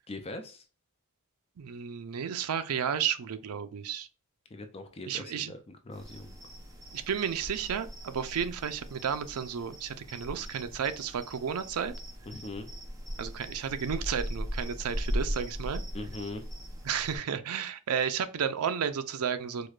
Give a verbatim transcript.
G F S? Nee, das war Realschule, glaube ich. Okay, wir hatten auch G F S ich, ich, im Gymnasium. Ich bin mir nicht sicher, aber auf jeden Fall, ich habe mir damals dann so, ich hatte keine Lust, keine Zeit, das war Corona-Zeit. Mhm. Also ich hatte genug Zeit, nur keine Zeit für das, sag ich mal. Mhm. äh, ich habe mir dann online sozusagen so ein